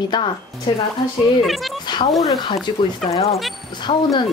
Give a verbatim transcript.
제가 사실 사오를 가지고 있어요. 사오는